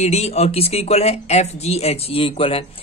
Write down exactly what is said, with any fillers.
D और किसके equal है, एफ जी एच, ये इक्वल है।